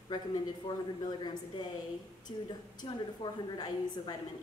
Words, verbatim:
recommended four hundred milligrams a day, two hundred to four hundred I U's of vitamin